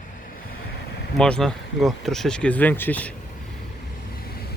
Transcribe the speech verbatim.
Można go troszeczkę zwiększyć.